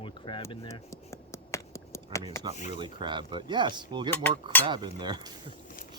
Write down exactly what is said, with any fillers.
More crab in there? I mean, it's not really crab, but yes, we'll get more crab in there.